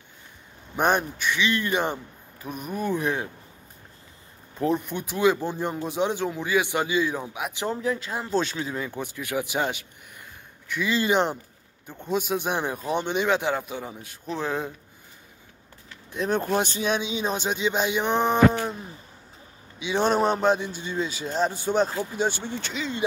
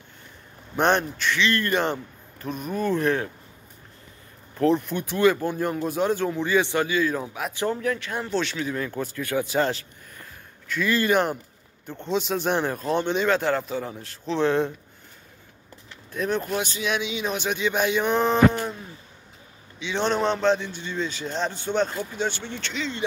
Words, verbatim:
من کیرم تو روح پرفتوه بنیانگذار جمهوری اسلامی ایران. بچه ها میگن کم فوش میدی به این کسکشات. چشم کیرم تو کس زنه خامنه ای و طرفدارانش. خوبه؟ دموکراسی یعنی این آزادی بیان. ایران هم باید اینجوری بشه. هر صبح خواب بیدارش بگی کیرم.